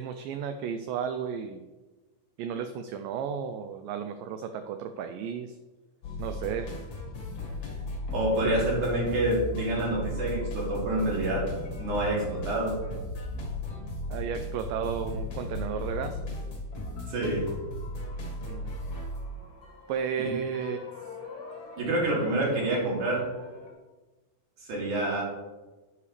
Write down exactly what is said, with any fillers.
China que hizo algo y, y no les funcionó, a lo mejor los atacó otro país, no sé. O podría ser también que digan la noticia que explotó, pero en realidad no haya explotado. ¿Haya explotado un contenedor de gas? Sí. Pues... yo creo que lo primero que quería comprar sería